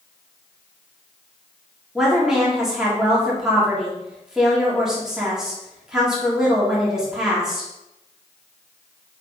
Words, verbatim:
Whether man has had wealth or poverty, failure or success, counts for little when it is past.